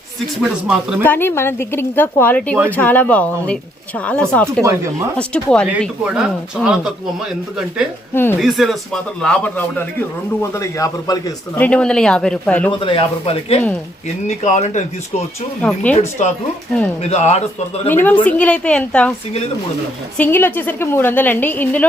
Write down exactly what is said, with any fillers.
Six metres మాత్రమే. కానీ మన దగ్గర ఇంకా క్వాలిటీ కూడా చాలా బాగుంది, చాలా సాఫ్ట్ గా ఫస్ట్ క్వాలిటీ కూడా చాలా తక్కువ అమ్మా. ఎందుకంటే రీసేలర్స్ మాత్రం లాభం రావడానికి రెండు వందల యాభై రూపాయలకి ఇస్తున్నారు. రెండు వందల యాభై రూపాయలు రెండు వందల యాభై రూపాయలకి ఎన్ని కావాలంటే అని తీసుకోవచ్చు. లిమిటెడ్ స్టాక్ మీరు ఆర్డర్ త్వర త్వరగా. మినిమం సింగిల్ అయితే ఎంత? సింగిల్ అయితే మూడు వందలు. సింగిల్ వచ్చేసరికి మూడు వందలు అండి. ఇందులో